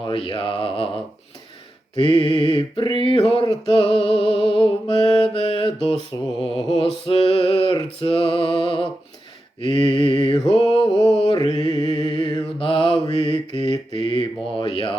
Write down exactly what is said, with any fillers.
моя. Ти пригортав мене до свого серця і говорив навіки ти моя.